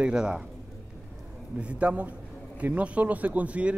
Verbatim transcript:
degradada. Necesitamos que no solo se considere